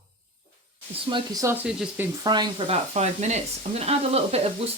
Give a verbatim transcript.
The smoky sausage has been frying for about five minutes. I'm going to add a little bit of Worcestershire